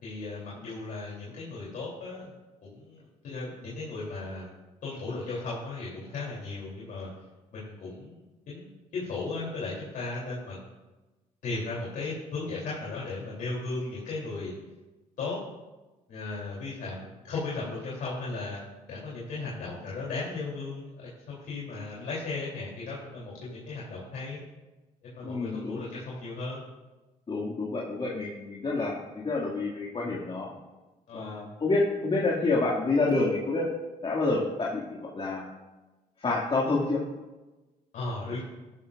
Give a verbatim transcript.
Thì, à, mặc dù là những cái người tốt á, cũng tức là những cái người mà tuân thủ luật giao thông á thì cũng khá là nhiều, nhưng mà mình cũng chính chính phủ á, với lại chúng ta nên mà tìm ra một cái hướng giải pháp nào đó để mà nêu gương những cái người tốt, ờ, vi phạm không vi phạm luật giao thông, hay là đã có những cái hành động nào đó đáng nêu gương ở sau khi mà lái xe chẳng hạn, thì đó cũng là một trong những cái hành động hay để mà mọi người Ừm, tuân thủ luật ừm. giao thông nhiều hơn. Đúng, đúng vậy, đúng vậy. Mình mình rất là mình rất là đồng ý với cái quan điểm đó. Ờ. Và không biết không biết là khi mà bạn đi ra đường thì không biết đã bao giờ bạn bị, gọi là, phạt giao thông chưa? Ờ, đương